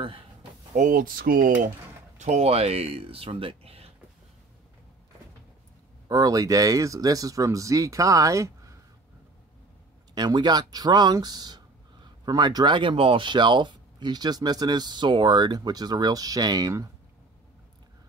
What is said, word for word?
old school toys from the early days. This is from Zekai. And we got Trunks for my Dragon Ball shelf. He's just missing his sword, which is a real shame.